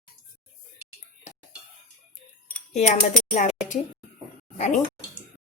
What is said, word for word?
हे यामध्ये लावायची आणि